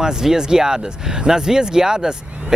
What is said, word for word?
as vias guiadas. Nas vias guiadas,